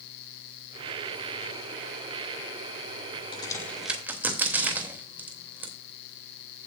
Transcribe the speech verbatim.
(no speech)